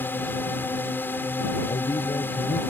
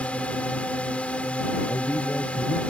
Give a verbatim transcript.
I'll be back.